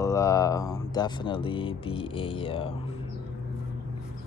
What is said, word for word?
uh, definitely be a uh,